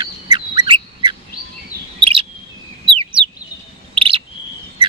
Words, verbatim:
(no speech)